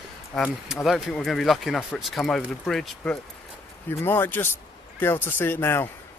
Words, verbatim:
Um, I don't think we're going to be lucky enough for it to come over the bridge, but you might just be able to see it now.